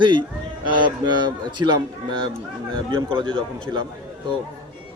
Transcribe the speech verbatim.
এই ছিলাম বিএম কলেজে যখন ছিলাম, তো